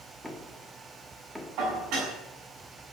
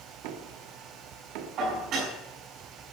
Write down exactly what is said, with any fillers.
(no speech)